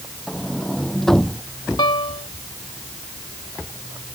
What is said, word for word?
(no speech)